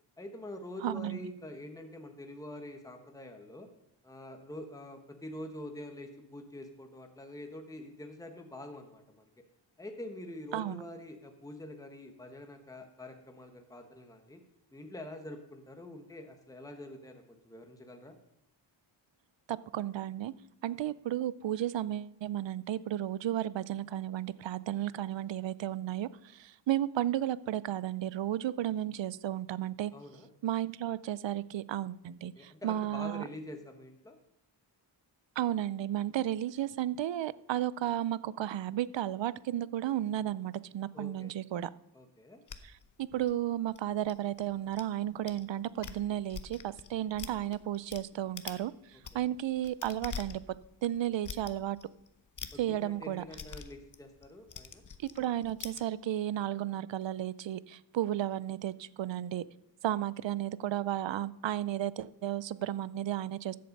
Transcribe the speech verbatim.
అయితే మనం రోజువారీ అవునండి. ఇక ఏంటంటే మన తెలుగువారి సాంప్రదాయాల్లో ఆహ్, రో ఆహ్, ప్రతిరోజు ఉదయం లేచి పూజ చేసుకోవటం అట్లాగా ఏదోటి దినచర్యలో భాగం అనమాట మనకి. అయితే మీరు ఈ అవును. రోజువారీ ఆహ్, పూజలు గాని, భజన కా కార్యక్రమాలు గాని, ప్రార్థనలు గాని మీ ఇంట్లో ఎలా జరుపుకుంటారు? ఉంటే అసలు ఎలా జరుగుతాయో నాకు కొంచెం వివరించగలరా? తప్పకుండా అండి. అంటే ఇప్పుడు పూజ సమయం అనంటే ఇప్పుడు రోజువారీ భజనలు కానివ్వండి, ప్రార్థనలు కానివ్వండి ఏవైతే ఉన్నాయో, మేము పండుగలప్పుడే కాదండి రోజు కూడా మేము చేస్తూ ఉంటాం. అంటే అవునా? మా ఇంట్లో వచ్చేసరికి అవునండి. ఓకే. అంటే మా అంటే బాగా రిలీజియస్సా మీ ఇంట్లో? అవునండి. అంటే రిలీజియస్ అంటే అదొక మాకొక హ్యాబిట్ అలవాటు కింద కూడా ఉన్నదనమాట చిన్నప్పటి ఓకే. నుంచి కూడా. ఓకే. ఇప్పుడు మా ఫాదర్ ఎవరైతే ఉన్నారో ఆయన కూడా ఏంటంటే పొద్దున్నే లేచి ఫస్ట్ ఏంటంటే ఆయనే పూజ చేస్తూ ఉంటారు. ఓకే. ఆయనకి అలవాటండి పొద్దున్నే లేచి అలవాటు పొద్దున్నే చేయడం అంటే కూడా. ఎన్ని గంటలకు లెగిసి చేస్తారు ఆయన? ఇప్పుడు ఆయనొచ్చేసరికి నాలుగున్నర కల్లా లేచి పువ్వులవన్నీ తెచ్చుకొనండి, సామాగ్రి అనేది కూడా వ ఆహ్, ఆయన ఏదైతే శుభ్రం అనేది ఆయనే చేస్తారు.